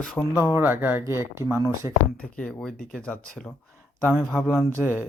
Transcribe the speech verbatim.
সন্ধ্যা হওয়ার আগে আগে একটি মানুষ এখান থেকে ওই দিকে যাচ্ছিল। তা আমি ভাবলাম যে